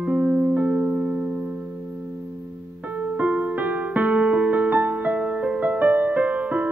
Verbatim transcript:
(no speech)